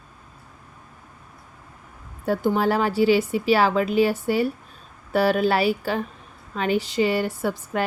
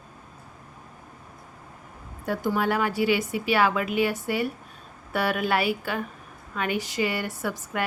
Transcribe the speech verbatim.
तर तुम्हाला माझी रेसिपी आवडली असेल तर लाईक आणि शेअर सबस्क्राईब